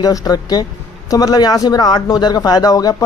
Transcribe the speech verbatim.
उस ट्रक के। तो मतलब यहाँ से मेरा आठ नौ हज़ार का फ़ायदा हो गया।